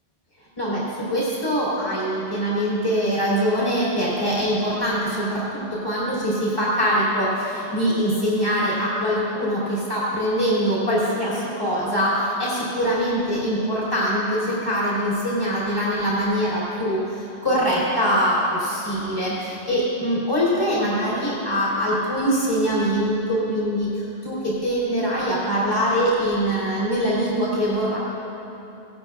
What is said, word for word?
No, beh, su questo hai pienamente ragione perché è importante, soprattutto quando ci si fa carico di insegnare a qualcuno che sta apprendendo qualsiasi cosa, è sicuramente importante cercare di insegnargliela nella maniera più corretta possibile. E, mhmm, oltre magari a al tuo insegnamento, quindi tu che tenderai a parlare in nella lingua che vorrà